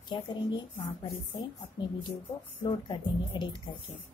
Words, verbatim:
क्या करेंगे, वहाँ पर इसे अपनी वीडियो को अपलोड कर देंगे एडिट करके।